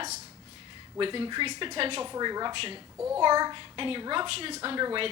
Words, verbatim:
with increased potential for eruption, or an eruption is underway